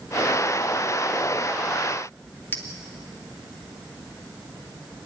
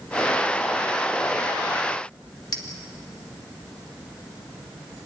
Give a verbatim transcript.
(no speech)